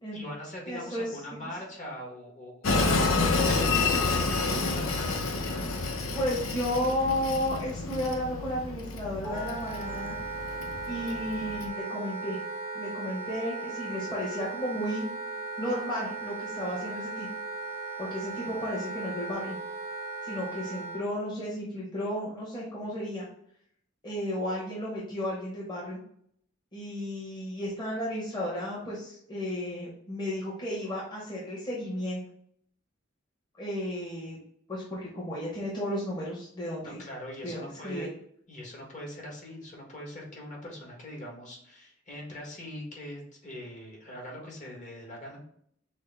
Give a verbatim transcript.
¿Y van a hacer, digamos, Eso es, alguna es marcha o o o qué van a hacer? Pues yo estuve hablando con la administradora de la marina y le comenté, le comenté que si les parecía como muy normal lo que estaba haciendo ese tipo, porque ese tipo parece que no es del barrio, sino que se entró, no sé, se infiltró, no sé cómo sería, eh, o alguien lo metió, alguien del barrio. Y, y esta la administradora pues eh, me dijo que iba a hacerle el seguimiento, eh, pues porque como ella tiene todos los números de No, donde, claro, y de eso no donde puede, escriben. y eso no puede ser así, eso no puede ser que una persona que, digamos, entre así, que eh, haga lo que se le dé la gana.